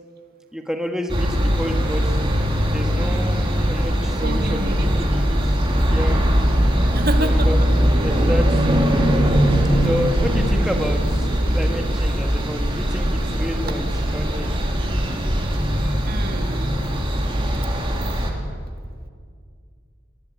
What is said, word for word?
You can always beat the cold, but there's no much solution in it. Yeah, but there's that. So, what do you think about climate change as a whole? Do you think it's real or it's man-made?